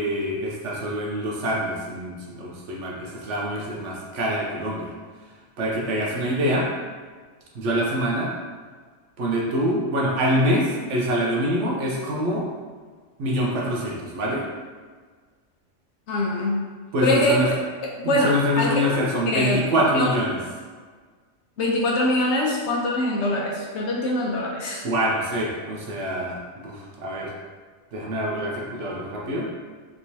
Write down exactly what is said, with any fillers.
Eh, está solo en Los Andes, si, si no estoy mal. Esa es la universidad más cara de Colombia. Para que te hagas una idea, yo a la semana, ponle tú, bueno, al mes el salario mínimo es como un millón cuatrocientos mil, ¿vale? Mm. Pues Pero, son, eh, bueno, son, son, son veinticuatro no. millones. veinticuatro millones, ¿cuánto es en dólares? Yo te entiendo en dólares. Bueno, no sé, o sea, a ver, déjame dar la calculadora rápido.